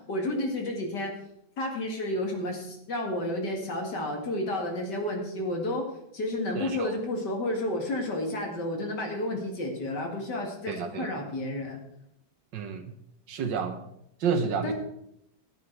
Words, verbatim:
我住进去这几天，他平时有什么让我有点小小注意到的那些问题，我都其实能不说的就不说，或者是我顺手一下子我就能把这个问题解决了，而不需要再去困扰别人。嗯，是这样的，真的是这样的。